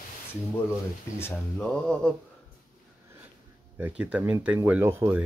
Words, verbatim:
símbolo de Peace and Love. Aquí también tengo el ojo de